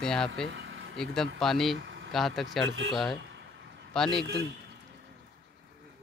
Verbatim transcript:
सकते हैं यहाँ पे एकदम पानी कहाँ तक चढ़ चुका है। पानी एकदम